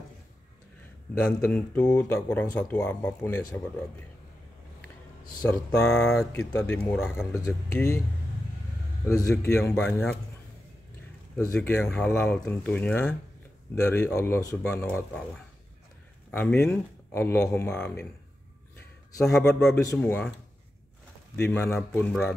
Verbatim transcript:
dan tentu tak kurang satu apapun ya sahabat babi. Serta kita dimurahkan rezeki, rezeki yang banyak, rezeki yang halal tentunya dari Allah Subhanahu wa taala. Amin, Allahumma amin. Sahabat babi semua dimanapun berada,